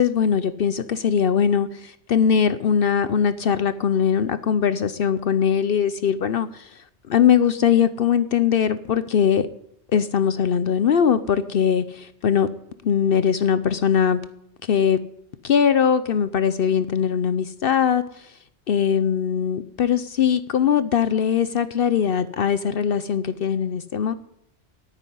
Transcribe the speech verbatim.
Bueno, yo pienso que sería bueno tener una, una charla con él, una conversación con él y decir, bueno, a- me gustaría como entender por qué estamos hablando de nuevo, porque, bueno, mm, eres una persona que quiero, que me parece bien tener una amistad, em, pero sí como darle esa claridad a esa relación que tienen en este momento.